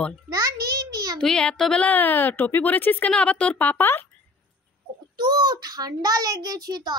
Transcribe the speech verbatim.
না নিইনি আমি। তুই এত বেলা টপি পরেছিস কেন আবার তোর পাপার? কত ঠান্ডা লেগেছে।